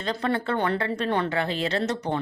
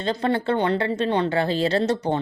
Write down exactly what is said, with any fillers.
சிவப்பணுக்கள் ஒன்றன் பின் ஒன்றாக இறந்து போன